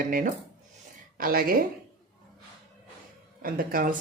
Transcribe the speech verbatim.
నేను. అలాగే అందుకు కావాల్సిన